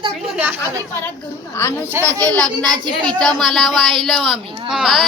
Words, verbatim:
अनुष्काच्या लग्नाची पिठं मला वाहिलं आम्ही.